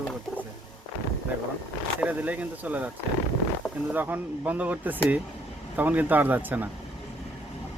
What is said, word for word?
শুরু করতেছে, দেখো ছেড়ে দিলেই কিন্তু চলে যাচ্ছে, কিন্তু যখন বন্ধ করতেছি তখন কিন্তু আর যাচ্ছে না।